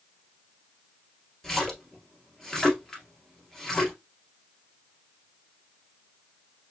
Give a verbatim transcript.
(no speech)